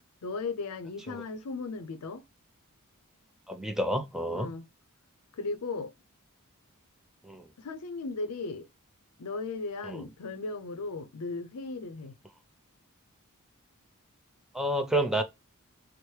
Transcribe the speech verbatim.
너에 대한 그쵸. 이상한 소문을 믿어. 아, 믿어. 어. 어. 그리고 음, 선생님들이 너에 음. 대한 별명으로 늘 회의를 해. 어, 그럼 난